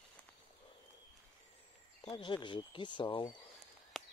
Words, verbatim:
Także grzybki są.